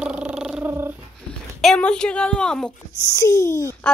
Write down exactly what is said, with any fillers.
Hemos llegado a Mok. Sí.